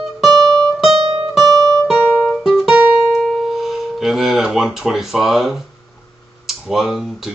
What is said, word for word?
And then at one twenty-five, one, two,